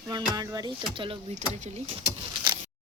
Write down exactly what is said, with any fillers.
আমার মার বাড়ি। তো চলো ভিতরে চলি।